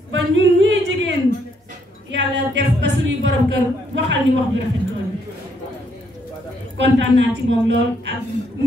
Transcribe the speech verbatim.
ba ñun ñii jigéen yàlla def ba suñuy borom kër waxal ñu wax ju rafet loolu kontaan naa ci moom lool ak